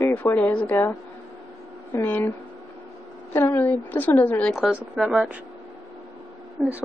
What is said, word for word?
three or four days ago. I mean, they don't really, this one doesn't really close up that much. This one